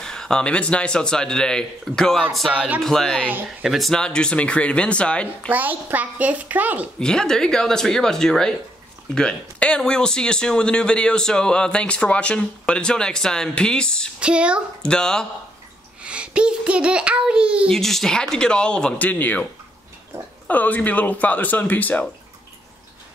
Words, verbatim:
Um, if it's nice outside today, go, go outside, outside and play. play. If it's not, do something creative inside. Like practice karate. Yeah, there you go. That's what you're about to do, right? Good. And we will see you soon with a new video, so uh, thanks for watching. But until next time, peace to the... Peace to the outie. You just had to get all of them, didn't you? I thought it was going to be a little father-son peace out.